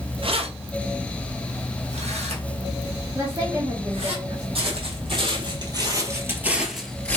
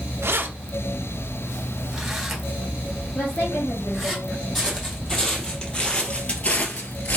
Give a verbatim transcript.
My second husband.